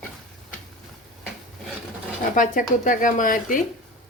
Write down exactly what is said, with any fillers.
പച്ചക്കുത്തൊക്കെ മാറ്റി